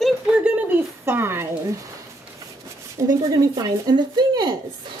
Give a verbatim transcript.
think we're gonna be fine. I think we're gonna be fine. And the thing is,